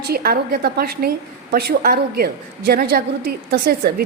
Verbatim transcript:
ची आरोग्य तपासणी, पशु आरोग्य जनजागृती तसेच